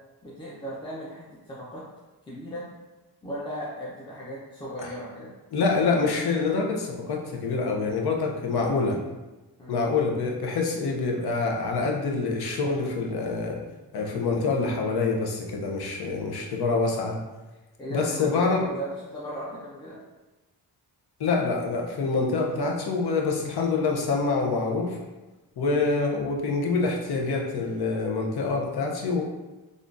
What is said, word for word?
بتقدر تعمل حتة صفقات كبيرة ولا بتبقى حاجات صغيرة كده؟ لا لا مش لدرجة صفقات كبيرة أوي، يعني برضك معقولة مم. معقولة ب- بحيث إيه بيبقى على قد ال- الشغل في ال- في المنطقة اللي حواليا بس كده، مش مش تجارة واسعة. هي في بس المنطقة دي بعرف. مجربتش تطبق لوحدك قبل كده؟ لا لا لا في المنطقة بتاعتي، و- بس الحمد لله مسمع ومعروف، و- وبنجيب الاحتياجات المنطقة بتاعتي